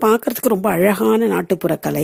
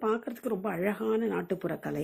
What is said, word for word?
பார்க்குறதுக்கு ரொம்ப அழகான நாட்டுப்புற கலை.